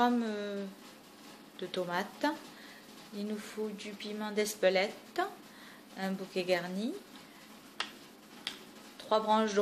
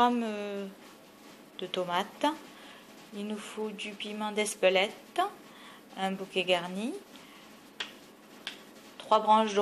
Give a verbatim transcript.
de tomates, il nous faut du piment d'Espelette, un bouquet garni, trois branches de